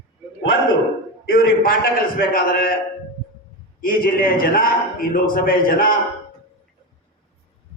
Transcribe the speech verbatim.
ಒಂದು, ಇವ್ರಿಗೆ ಪಾಠ ಕಲಿಸ್ಬೇಕಾದ್ರೆ ಈ ಜಿಲ್ಲೆಯ ಜನ, ಈ ಲೋಕಸಭೆಯ ಜನ